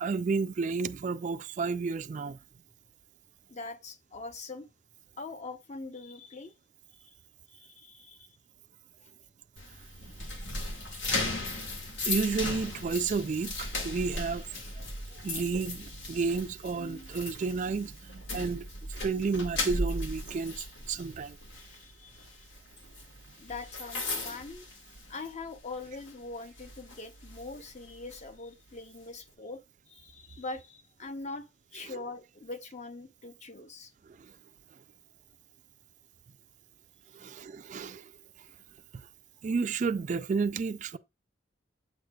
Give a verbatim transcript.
I've been playing for about five years now. That's awesome. How often do you play? Usually twice a week. We have league games on Thursday nights and friendly matches on weekends sometime. That sounds fun. I have always wanted to get more serious about playing a sport, but I'm not sure which one to choose. You should definitely try